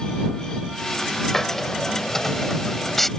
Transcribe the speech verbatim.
(no speech)